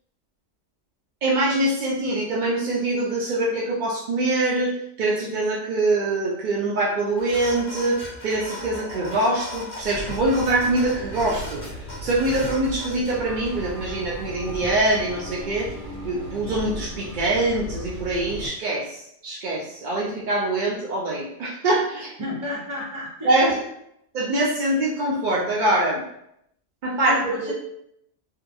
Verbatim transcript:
É mais nesse sentido e também no sentido de saber o que é que eu posso comer, ter a certeza que que não me vai pôr doente, ter a certeza que gosto, percebes? Que vou encontrar comida que gosto. Se a comida for muito esquisita para mim, por exemplo, imagina comida indiana e não sei o quê, que usam muitos picantes e por aí, esquece, esquece. Além de ficar doente, odeio. Percebes? Portanto, nesse sentido, conforto. Agora, a parte